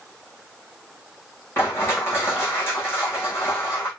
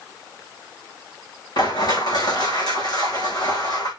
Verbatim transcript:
(no speech)